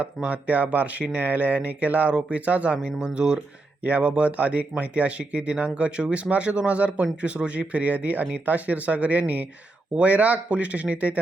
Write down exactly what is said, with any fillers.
आत्महत्या, बार्शी न्यायालयाने केला आरोपीचा जामीन मंजूर. याबाबत अधिक माहिती अशी की दिनांक चोवीस मार्च दोन हजार पंचवीस रोजी फिर्यादी अनिता क्षीरसागर यांनी वैराग पोलीस स्टेशन येथे